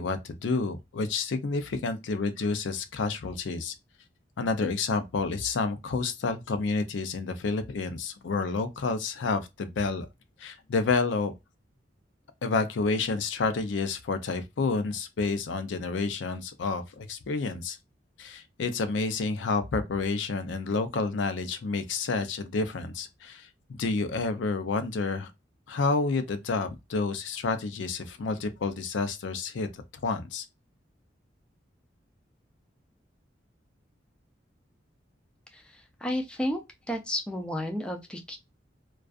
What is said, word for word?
what to do, which significantly reduces casualties. Another example is some coastal communities in the Philippines where locals have devel- developed evacuation strategies for typhoons based on generations of experience. It's amazing how preparation and local knowledge make such a difference. Do you ever wonder how you'd adapt those strategies if multiple disasters hit at once? I think that's one of the